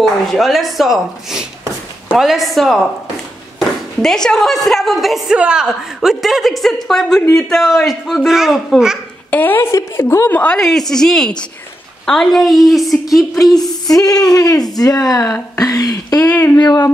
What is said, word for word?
hoje. Olha só. Olha só. Deixa eu mostrar pro pessoal o tanto que você foi bonita hoje pro grupo. É, você pegou... Olha isso, gente. Olha isso, que princesa. Ei, meu amor.